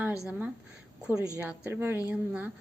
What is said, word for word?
her zaman koruyacaktır. Böyle yanına